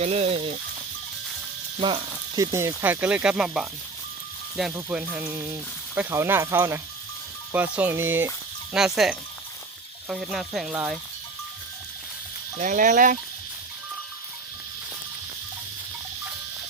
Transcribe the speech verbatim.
ก็เลยมาทิศนี้พาก็เลยกลับมาบ้านย่านผู้เพื่อนหันไปเขาหน้าเขานะเพราะช่วงนี้หน้าแสงเขาเห็นหน้าแสงลายแรงแรงแรง